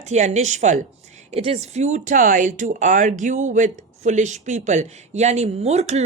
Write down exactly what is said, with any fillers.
या निष्फल, it is futile to argue with foolish people, यानी मूर्ख